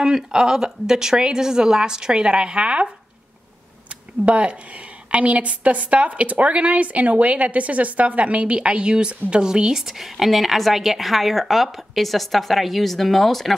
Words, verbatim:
Um, of the trays, this is the last tray that I have. But I mean, it's the stuff, it's organized in a way that this is the stuff that maybe I use the least. And then as I get higher up is the stuff that I use the most. And